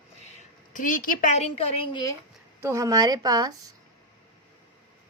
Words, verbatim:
three की pairing करेंगे तो हमारे पास